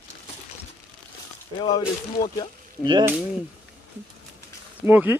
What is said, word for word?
You have the smoke, yeah? Yeah. Mm. Smoky?